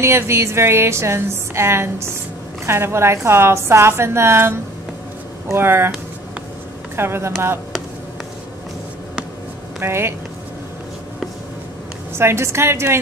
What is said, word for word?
Any of these variations and kind of what I call soften them or cover them up, right? So I'm just kind of doing